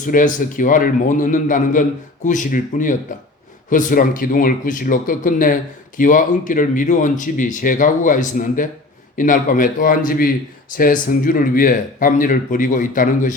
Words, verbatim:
술에서 기화를 못 얻는다는 건 구실일 뿐이었다. 허술한 기둥을 구실로 끝끝내 기와 은기를 미루어온 집이 세 가구가 있었는데 이날 밤에 또 한 집이 새 성주를 위해 밤일을 벌이고 있다는 것이